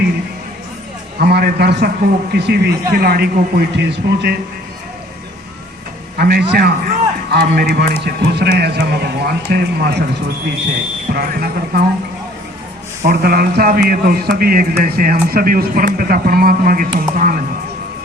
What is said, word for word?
हमारे दर्शक को, किसी भी खिलाड़ी को कोई ठेस पहुंचे, हमेशा आप मेरी वाणी से खुश रहें, ऐसा मैं भगवान से, माँ सरस्वती से प्रार्थना करता हूँ। और दलाल साहब, ये तो सभी एक जैसे, हम सभी उस परमपिता परमात्मा की संतान हैं।